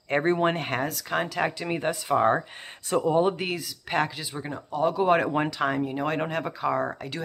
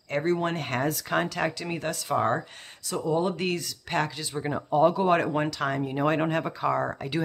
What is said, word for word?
Everyone has contacted me thus far. So all of these packages, we're going to all go out at one time. You know, I don't have a car. I do